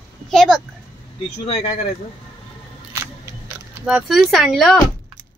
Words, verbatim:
हे बघ टिश्यू नाही काय करायचं? वाफल सांडलं